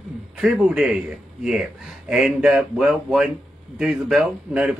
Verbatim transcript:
Triple dare you, yeah. And, uh, well, why do the bell, notify